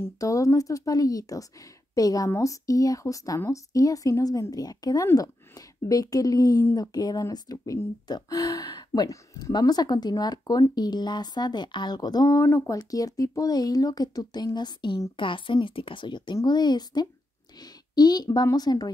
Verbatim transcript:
En todos nuestros palillitos pegamos y ajustamos y así nos vendría quedando. Ve qué lindo queda nuestro penito. Bueno, vamos a continuar con hilaza de algodón o cualquier tipo de hilo que tú tengas en casa. En este caso yo tengo de este. Y vamos a enrollar